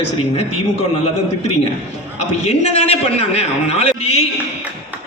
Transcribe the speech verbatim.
பேசுறீங்க, திமுக நல்லா தான் திட்டுறீங்க. அப்ப என்னதானே பண்ணாங்க அவங்க? நாளைக்கு